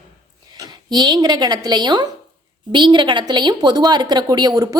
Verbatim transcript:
ஏங்கிற கணத்திலையும் பிங்கிற கணத்திலையும் பொதுவாக இருக்கக்கூடிய உறுப்பு